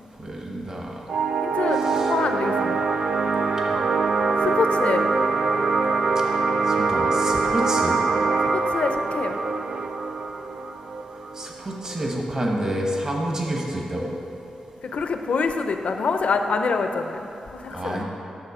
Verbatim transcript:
보여준다. 힌트 하나 드리겠습니다. 스포츠예요. 스포츠? 스포츠에 속해요. 스포츠에 속하는데 사무직일 수도 있다고? 그렇게 보일 수도 있다. 사무직 아, 아니라고 했잖아요. 아,